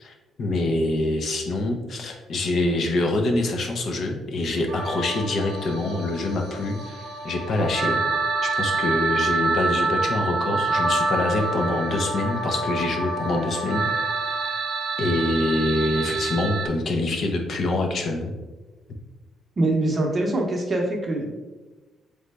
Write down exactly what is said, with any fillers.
Mais sinon, j'ai je lui ai redonné sa chance au jeu et j'ai accroché directement. Le jeu m'a plu, j'ai pas lâché. Je pense que j'ai ba j'ai battu un record. Je me suis pas lavé pendant deux semaines parce que j'ai joué pendant deux semaines et effectivement, on peut me qualifier de puant actuellement. Mais, mais c'est intéressant. Qu'est-ce qui a fait que